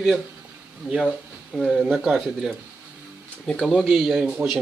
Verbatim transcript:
Привет! Я э, на кафедре экологии, я им очень